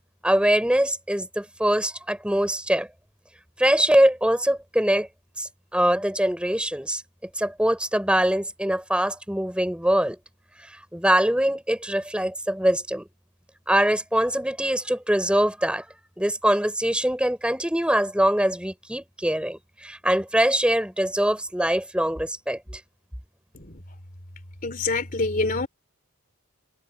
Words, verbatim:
Awareness is the first utmost step. Fresh air also connects uh, the generations. It supports the balance in a fast moving world. Valuing it reflects the wisdom. Our responsibility is to preserve that. This conversation can continue as long as we keep caring, and fresh air deserves lifelong respect. Exactly, you know.